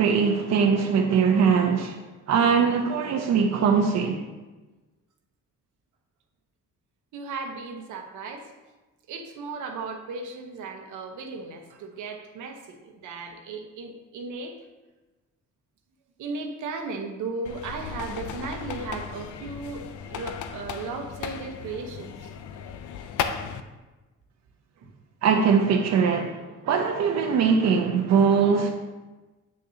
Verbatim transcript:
create things with their hands. I'm notoriously clumsy. You had been surprised. It's more about patience and a willingness to get messy than i- in- innate innate talent. Though I have definitely had a few lo- uh, lopsided creations. I can picture it. What have you been making? Bowls,